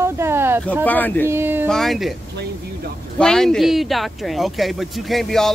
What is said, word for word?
The Find it. View. Find it. Plain View Doctrine. Plain View Doctrine. Okay, but you can't be all